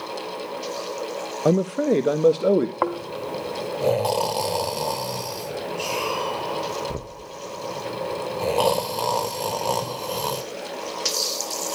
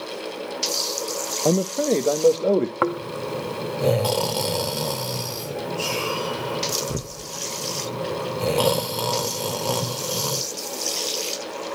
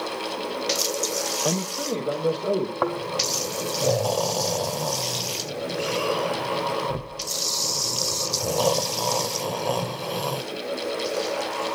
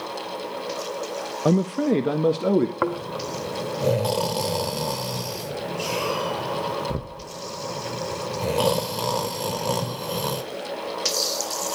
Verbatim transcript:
I'm afraid I must owe it.